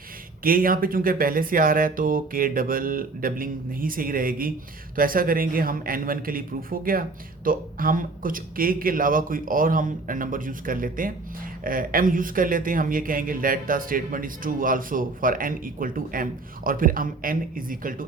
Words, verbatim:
के यहाँ पे चूँकि पहले से आ रहा है तो के डबल डबलिंग नहीं सही रहेगी। तो ऐसा करेंगे, हम एन वन के लिए प्रूफ हो गया, तो हम कुछ के के अलावा कोई और हम नंबर यूज़ कर लेते हैं, एम यूज़ कर लेते हैं। हम ये कहेंगे let the statement is true also for an equal to M, और फिर हम एन इज इक्वल टू